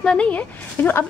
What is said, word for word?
नहीं है, लेकिन अब